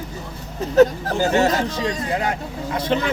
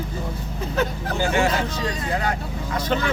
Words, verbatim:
খুশি হয়েছি আসলে